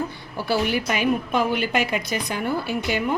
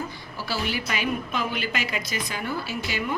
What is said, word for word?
ఒక ఉల్లిపాయ ముప్పావు ఉల్లిపాయ కట్ చేశాను, ఇంకేమో